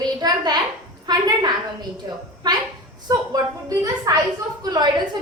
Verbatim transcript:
greater than one hundred nanometer. Fine. So what would be the size of colloidal